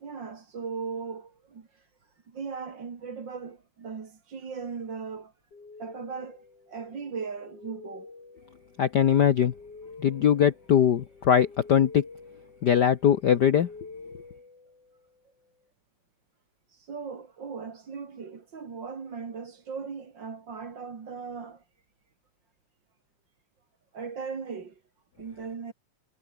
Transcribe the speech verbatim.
Yeah, so they are incredible. The history and the palpable everywhere you go. I can imagine. Did you get to try authentic gelato every day? So, oh, absolutely. It's a whirlwind, a story, a part of the itinerary. itinerary.